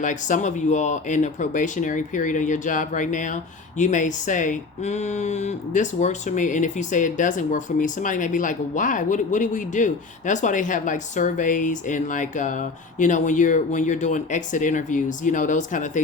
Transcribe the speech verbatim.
Like some of you all in the probationary period of your job right now, you may say, mm, this works for me. And if you say it doesn't work for me, somebody may be like, why? What what do we do? That's why they have like surveys and like, uh, you know, when you're when you're doing exit interviews, you know, those kind of things.